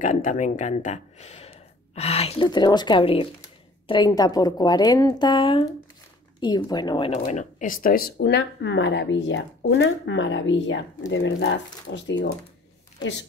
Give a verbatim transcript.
Me encanta, me encanta. Ay, lo tenemos que abrir. treinta por cuarenta. Y bueno, bueno, bueno. Esto es una maravilla. Una maravilla. De verdad, os digo. Es